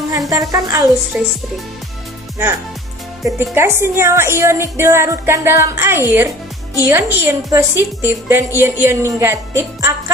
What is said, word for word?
menghantarkan arus listrik. Nah, ketika senyawa ionik dilarutkan dalam air, ion-ion positif dan ion-ion negatif akan